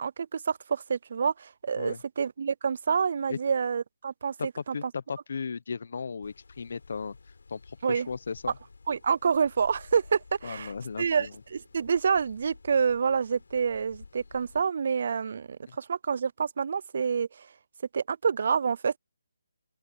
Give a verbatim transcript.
en quelque sorte forcé, tu vois. Euh, Ouais. C'était venu comme ça, il m'a Et dit, euh, t'en t'as pensais, pas t'en pu, penses t'as pas quoi? pu dire non ou exprimer ton, ton propre Oui, choix, c'est Ah, ça? oui, encore une fois. Voilà, C'était euh, l'influence. c'était déjà dit que voilà, j'étais j'étais comme ça, mais euh, franchement, quand j'y repense maintenant, c'est c'était un peu grave en fait.